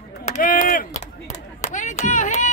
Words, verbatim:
Way to go, Hill!